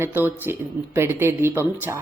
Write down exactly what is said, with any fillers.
తో పెడితే దీపం చాలా